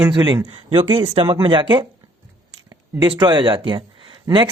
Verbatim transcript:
Insulin, जो कि stomach में जाके डिस्ट्रॉय हो जाती है। नेक्स्ट